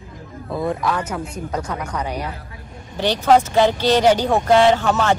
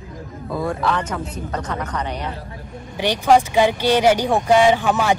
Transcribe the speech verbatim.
और आज हम सिंपल खाना खा रहे हैं। ब्रेकफास्ट करके रेडी होकर हम आ